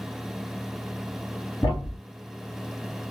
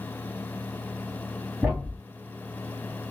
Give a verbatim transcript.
(no speech)